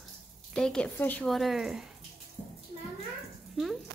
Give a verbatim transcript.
They get fresh water. Mama? Hmm?